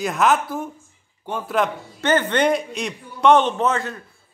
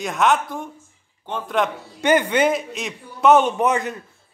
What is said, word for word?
e Rato contra P V e Paulo Borges